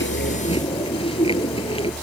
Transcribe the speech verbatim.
(no speech)